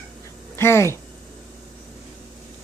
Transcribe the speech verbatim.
Hey.